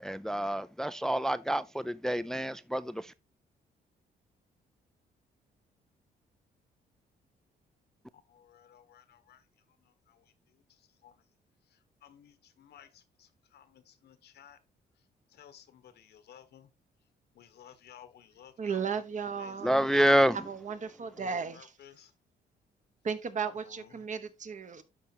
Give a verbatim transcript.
And uh, that's all I got for today, Lance, brother. The Tell somebody you love them. We love y'all. We love we y'all. love y'all. Love you. Have a wonderful day. Think about what you're committed to.